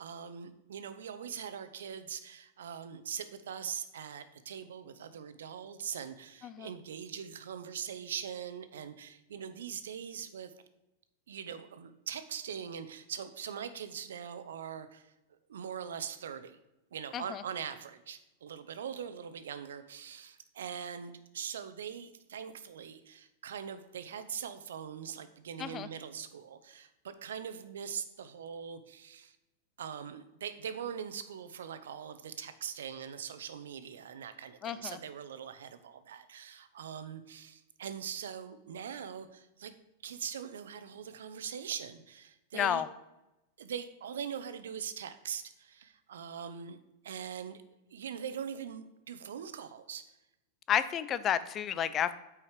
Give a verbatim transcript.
Um, you know, we always had our kids um, sit with us at a table with other adults and Mhm. engage in conversation. And, you know, these days with, you know, um, texting, and so so my kids now are more or less thirty, you know, on, Mhm. on average, a little bit older, a little bit younger. And so they thankfully kind of they had cell phones like beginning in Mhm. middle school, but kind of missed the whole um they they weren't in school for like all of the texting and the social media and that kind of thing. So Mhm. they were a little ahead of all that. Um and so now like kids don't know how to hold a conversation. They No. they all they know how to do is text. Um and you know they don't even do phone calls. I think of that too, like, af